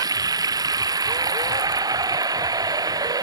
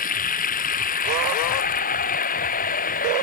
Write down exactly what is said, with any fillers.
(no speech)